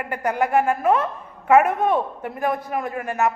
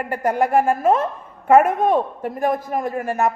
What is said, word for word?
అంటే తెల్లగా నన్ను కడుగు. తొమ్మిదవ వచనంలో చూడండి, నా